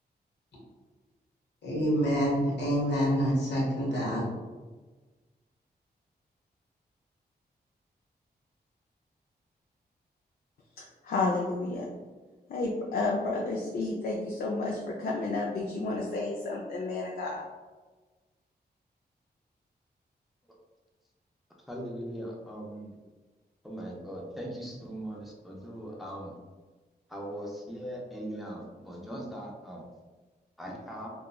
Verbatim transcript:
Amen. Amen. I second that. Hallelujah. Hey, uh, Brother Steve, thank you so much for coming up. Did you want to say something, man of God? Hallelujah. Um, oh my God. Thank you so much. Although um I was here anyhow, but just that um I have